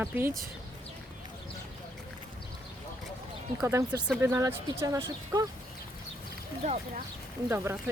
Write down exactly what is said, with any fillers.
napić. Nikodem, chcesz sobie nalać picia na szybko? Dobra. Dobra, to